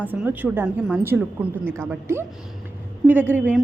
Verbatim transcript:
మాసంలో చూడడానికి మంచి లుక్ ఉంటుంది కాబట్టి మీ దగ్గర ఇవేం